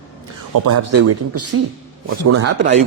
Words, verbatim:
Or perhaps they're waiting to see what's going to happen. Are you